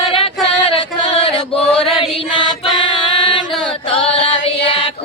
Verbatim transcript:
ખર ખર ખર બોરડીના પાન તળાવ્યા